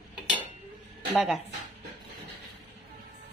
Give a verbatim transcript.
बघा